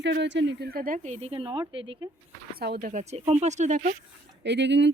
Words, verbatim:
এটা রয়েছে নিডলটা দেখ, এইদিকে নর্থ, এইদিকে সাউথ দেখাচ্ছে। কম্পাসটা দেখো, এইদিকে কিন্তু